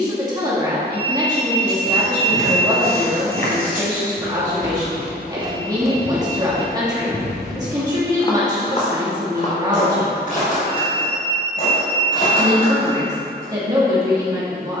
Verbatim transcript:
use of the telegraph in connection with the establishment of a weather bureau and stations for observation at convenient points throughout the country has contributed much to the science of meteorology. And then Mercury, that no good reading might be lost.